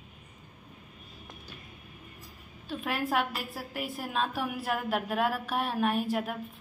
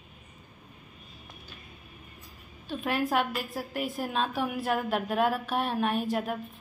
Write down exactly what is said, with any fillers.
तो फ्रेंड्स आप देख सकते हैं इसे ना तो हमने ज़्यादा दरदरा रखा है ना ही ज़्यादा